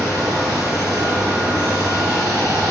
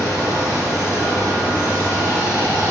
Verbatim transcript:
(no speech)